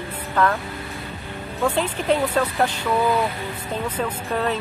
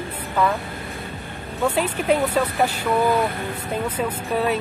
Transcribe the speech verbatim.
tá? Vocês que têm os seus cachorros, têm os seus cães,